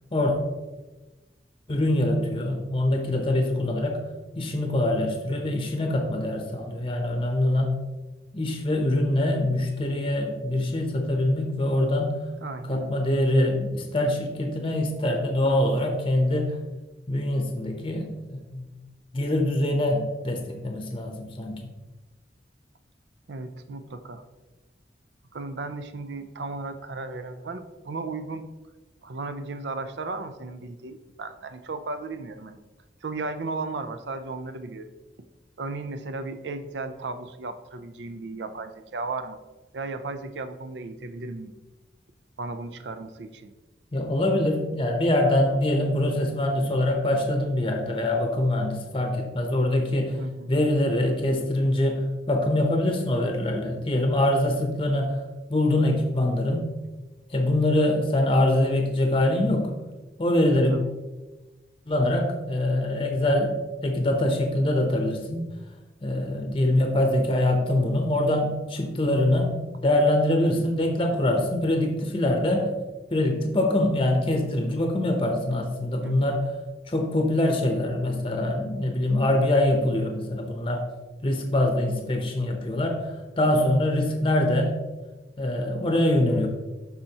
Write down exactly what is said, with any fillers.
Orada ürün yaratıyor. Ondaki database kullanarak işini kolaylaştırıyor ve işine katma değer sağlıyor. Yani önemli olan iş ve ürünle müşteriye bir şey satabilmek ve oradan Aynen. katma değeri ister şirketine ister de doğal olarak kendi bünyesindeki gelir düzeyine desteklemesi lazım sanki. Evet, mutlaka. Bakın ben de şimdi tam olarak karar veremedim. Hani buna uygun kullanabileceğimiz araçlar var mı senin bildiğin? Ben hani çok fazla bilmiyorum. Hani çok yaygın olanlar var. Sadece onları biliyorum. Örneğin mesela bir Excel tablosu yaptırabileceğim bir yapay zeka var mı? Veya yapay zeka bu konuda eğitebilir miyim? Bana bunu çıkarması için. Ya olabilir. Yani bir yerden diyelim proses mühendisi olarak başladım bir yerde veya bakım mühendisi fark etmez. Oradaki Hı hı. verileri kestirimci bakım yapabilirsin o verilerle. Diyelim arıza sıklığını buldun ekipmanların. E bunları sen arızayı bekleyecek halin yok. O verileri Tabii. kullanarak e, Excel'deki data şeklinde de atabilirsin. E, diyelim yapay zekaya attın bunu. Oradan çıktılarını değerlendirebilirsin. Denklem kurarsın. Prediktif ileride prediktif bakım yani kestirimci bakım yaparsın aslında. Bunlar çok popüler şeyler. Mesela ne bileyim R B I yapılıyor mesela. Bunlar risk bazlı inspection yapıyorlar. Daha sonra risk nerede? E, oraya yöneliyor.